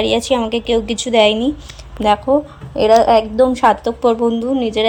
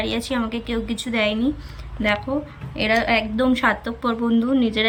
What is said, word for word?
দাঁড়িয়ে আছি, আমাকে কেউ কিছু দেয়নি। দেখো এরা একদম সার্থকপর বন্ধু, নিজেরা